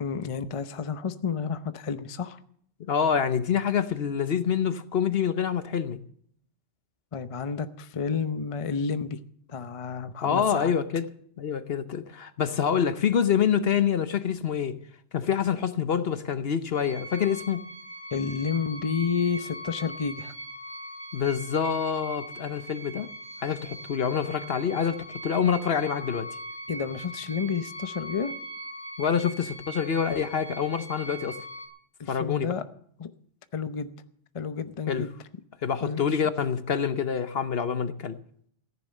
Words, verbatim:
مم، يعني انت عايز حسن حسني من غير احمد حلمي، صح؟ اه يعني اديني حاجه في اللذيذ منه في الكوميدي من غير احمد حلمي. طيب عندك فيلم الليمبي بتاع محمد اه ايوه سعد. كده، ايوه كده ت- بس هقول لك في جزء منه تاني انا مش فاكر اسمه ايه، كان في حسن حسني برضو بس كان جديد شويه، فاكر اسمه؟ الليمبي ستاشر جيجا. بالظبط، انا الفيلم ده عايزك تحطه لي، عمري ما اتفرجت عليه، عايزك تحطه لي اول مره اتفرج عليه معاك دلوقتي. ايه ده، ما شفتش الليمبي ستاشر جيجا؟ ولا شفت ستاشر جيجا ولا اي حاجه، اول مره اسمع عنه دلوقتي اصلا. الفيلم فرجوني بقى. ده حلو جدا، حلو جدا حلو، جدا. يبقى لازم حطه لي كده واحنا تشوف. بنتكلم كده، يحمل عقبال ما نتكلم.